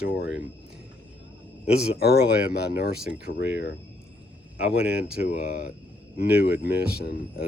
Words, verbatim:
story. This is early in my nursing career. I went into a new admission